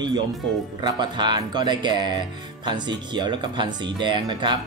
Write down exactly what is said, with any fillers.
นิยมปลูกรับประทานก็ได้แก่พันธุ์สีเขียวแล้วก็พันธุ์สีแดงนะครับ